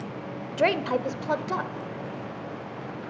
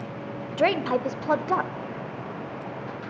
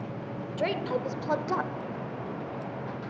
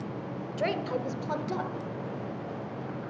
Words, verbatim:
Drain pipe is plugged up.